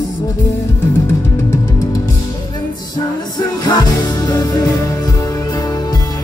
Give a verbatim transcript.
Wenn es alles im Kreis bewegt.